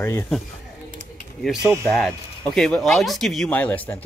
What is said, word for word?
Are you? You're so bad. Okay, well, I'll just give you my list then.